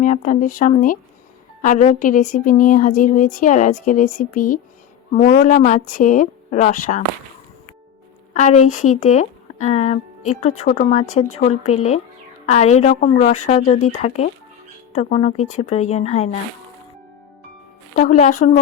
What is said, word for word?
আমি আপনাদের সামনে আরও একটি রেসিপি নিয়ে হাজির হয়েছি। আর আজকের রেসিপি মোরলা মাছের রসা। আর এই শীতে একটু ছোট মাছের ঝোল পেলে আর এরকম রসা যদি থাকে তো কোনো কিছু প্রয়োজন হয় না। তাহলে আসুন